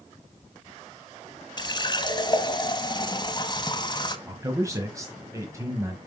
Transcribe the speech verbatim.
October sixth, eighteen nineteen.